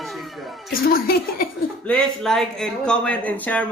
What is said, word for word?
Smile. Please like and comment and share